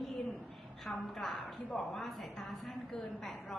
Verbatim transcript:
ยินคำกล่าวที่บอกว่าสายตาสั้นเกินแปดร้อย